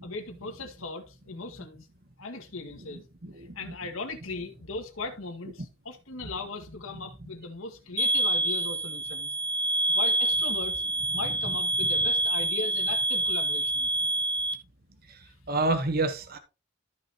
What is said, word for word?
a way to process thoughts, emotions, and experiences. And ironically, those quiet moments often allow us to come up with the most creative ideas or solutions, while extroverts might come up with their best ideas in active collaboration. Uh, yes,